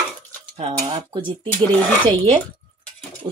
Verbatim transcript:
हाँ, आपको जितनी ग्रेवी चाहिए